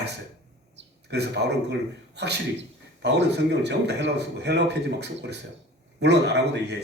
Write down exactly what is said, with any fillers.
했어요. 그래서 바울은 그걸 확실히 바울은 성경을 전부 다 헬라어로 쓰고 헬라어 편지 막 쓰고 그랬어요. 물론 아람어도 이게